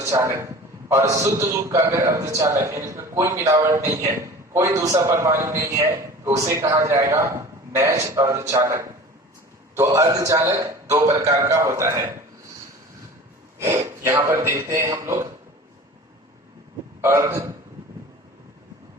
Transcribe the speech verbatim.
चालक और शुद्ध रूप का अगर अर्धचालक है जिसमें कोई मिलावट नहीं है, कोई दूसरा परमाणु नहीं है, तो उसे कहा जाएगा नैज अर्धचालक। तो अर्धचालक दो प्रकार का होता है। यहां पर देखते हैं हम लोग अर्ध